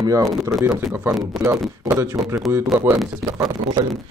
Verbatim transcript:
miał jutro wiram tylko fanów, pożegnał, pogadać wam przekuję tu, a mi się z fanów,